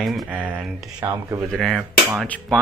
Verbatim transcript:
time and शाम के बज रहे हैं पाँच पाँच